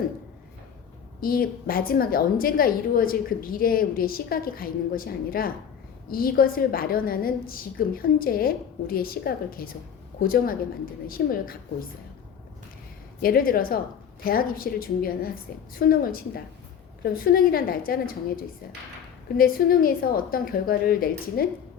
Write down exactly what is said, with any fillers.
이 마지막에 언젠가 이루어질 그 미래에 우리의 시각이 가 있는 것이 아니라 이것을 마련하는 지금 현재의 우리의 시각을 계속 고정하게 만드는 힘을 갖고 있어요. 예를 들어서 대학 입시를 준비하는 학생, 수능을 친다. 그럼 수능이란 날짜는 정해져 있어요. 근데 수능에서 어떤 결과를 낼지는